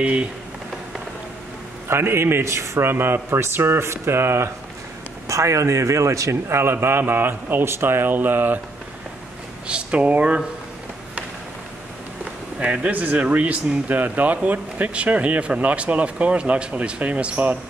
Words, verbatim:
A, an image from a preserved uh, pioneer village in Alabama, old style uh, store. And this is a recent uh, dogwood picture here from Knoxville, of course. Knoxville is famous for